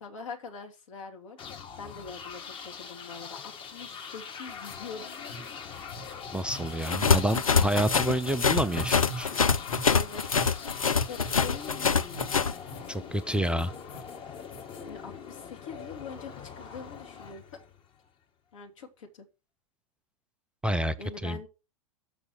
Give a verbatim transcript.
Sabaha kadar sürer bu. Ben de gördüm çok şaşırdım bu arada. altmış sekiz video. Nasıl ya? Adam hayatı boyunca bununla mı yaşamış? Çok kötü ya. Yani altmış sekiz yıl boyunca hıçkırdığımı düşünüyorum. Yani çok kötü. Bayağı kötü. Yani ben